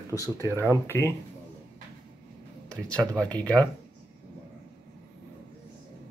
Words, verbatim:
Tu sú tie rámky, tridsaťdva gigabajtov.